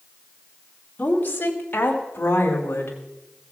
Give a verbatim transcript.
Homesick at Briarwood.